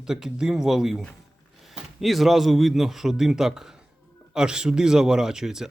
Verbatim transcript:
такий дим валив. І зразу видно, що дим так аж сюди заворачується.